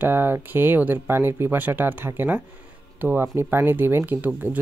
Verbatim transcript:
খেয়ে ওদের পানির পিপাসাটা আর থাকে না। তো আপনি পানি দিবেন, কিন্তু